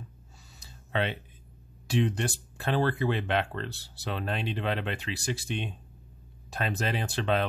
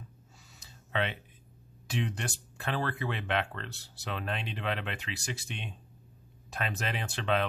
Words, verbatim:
All right, do this, kind of work your way backwards. So ninety divided by three hundred sixty, times that answer by